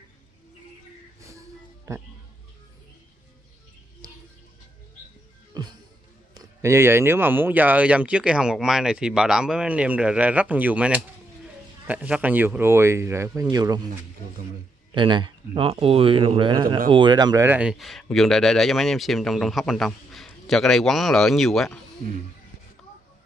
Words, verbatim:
Như vậy nếu mà muốn dăm chiếc cây hồng ngọc mai này thì bảo đảm với mấy anh em ra rất là nhiều mấy anh em. Đấy, rất là nhiều rồi, rễ quá nhiều luôn. Đây này, nó ui lùng rễ nó, ui nó đâm rễ đây. Dừng để để để cho mấy anh em xem trong trong hốc bên trong. Chờ cái đây quấn lỡ nhiều quá. Ừ.